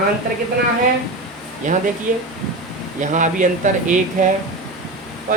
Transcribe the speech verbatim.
अंतर कितना है, यहाँ देखिए, यहाँ भी अंतर एक है